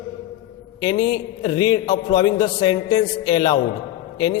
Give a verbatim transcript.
any read of following the sentence aloud. Any